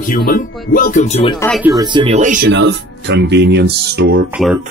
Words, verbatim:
Human, welcome to an accurate simulation of convenience store clerk.